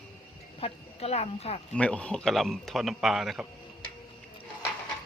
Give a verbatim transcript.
ผัดกะหล่ำค่ะไม่โอ้กะหล่ำทอดน้ำปลานะครับ